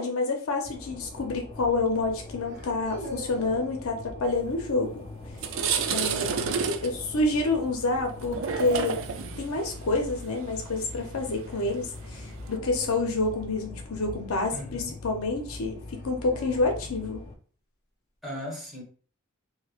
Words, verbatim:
Mas é fácil de descobrir qual é o mod que não tá funcionando e tá atrapalhando o jogo. Eu sugiro usar porque tem mais coisas, né? Mais coisas pra fazer com eles do que só o jogo mesmo. Tipo, o jogo base, principalmente, fica um pouco enjoativo. Ah, sim.